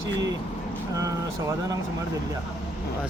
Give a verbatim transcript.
समाधानाक सुमार दिल्ली आहा.